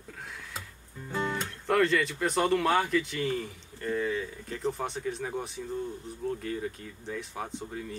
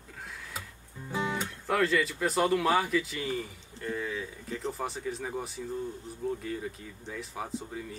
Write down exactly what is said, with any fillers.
Então, gente, o pessoal do marketing é, quer que eu faça aqueles negocinhos do, dos blogueiros aqui, dez fatos sobre mim.